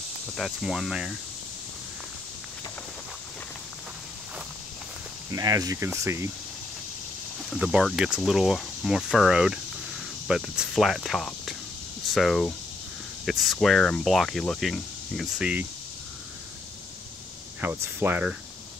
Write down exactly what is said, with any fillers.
But that's one there. And as you can see, the bark gets a little more furrowed, but it's flat topped. So it's square and blocky looking. You can see how it's flatter.